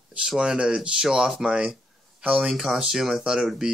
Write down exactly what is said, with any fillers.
Just wanted to show off my Halloween costume. I thought it would be